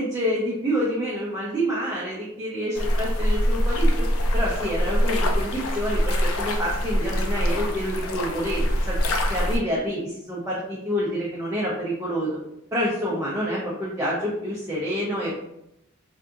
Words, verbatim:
Legge di più o di meno il mal di mare, di chi riesce a trattenersi un po' di più, però sì, erano alcune condizioni perché come fai a spingere un aereo pieno di polvere, cioè se arrivi, arrivi, se son partiti vuol dire che non era pericoloso, però insomma non è proprio il viaggio più sereno e